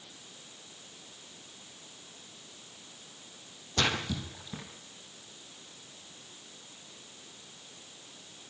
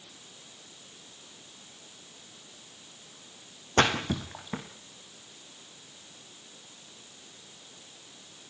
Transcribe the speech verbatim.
(no speech)